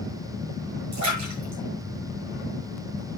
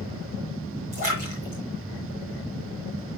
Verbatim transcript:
(no speech)